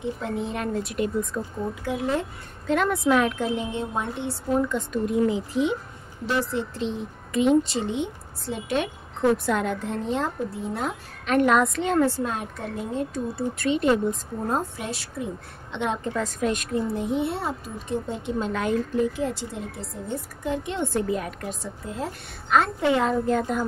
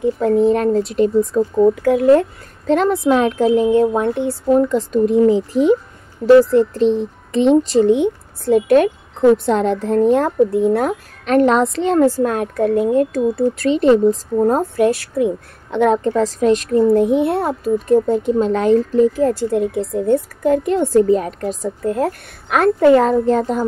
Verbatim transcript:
कि paneer and vegetables को coat कर ले। फिर हम इसमें ऐड कर लेंगे वन टीस्पून कस्तूरी मेथी, दो से तीन ग्रीन चिली स्लिटेड, खूब सारा धनिया पुदीना एंड लास्टली हम इसमें ऐड कर लेंगे to to three tablespoon of fresh cream. अगर आपके पास फ्रेश क्रीम नहीं है, आप दूध के ऊपर की मलाई लेके अच्छी तरीके से विस्क करके उसे भी ऐड कर सकते हैं। एंड तैयार हो गया था हम